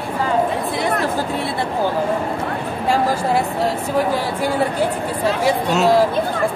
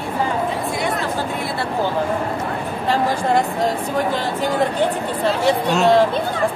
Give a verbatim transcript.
Интересно внутри ледокола. Там можно раз... Сегодня день энергетики, соответственно...